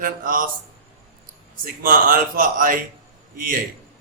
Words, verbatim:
as sigma alpha I E I.